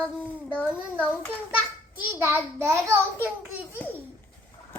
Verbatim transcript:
너는 엄청 작지? 나, 내가 엄청 크지?